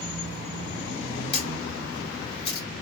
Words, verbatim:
(no speech)